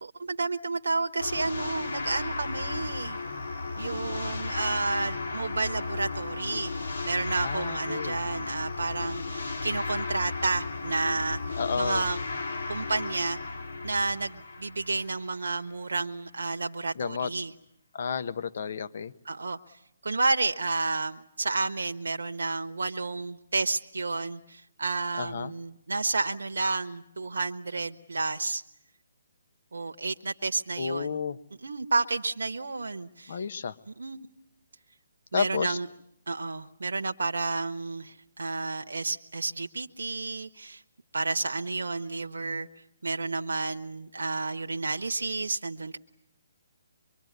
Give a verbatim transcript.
Oo, madaming tumatawag kasi ano, nag-aano kami, yung, ah, mobile laboratory. Meron na akong Ah, ano okey. diyan, ah, parang kinokontrata na mga Oo. kumpanya na nagbibigay ng mga murang, ah, Gamot. laboratory. Ah, laboratory, okey. Oo. Kunwari, ah, sa amin meron ng walong test 'yon, ang Uh-huh. nasa ano lang, two hundred plus. Oh, eight na test na 'yon. Oh. Mm, package na 'yon. Ayos, ah. Mm. Meron ng Tapos? oo, meron na parang, ah, S S-G-P-T, para sa ano 'yon, liver. Meron naman, ah, urinalysis, nandun ka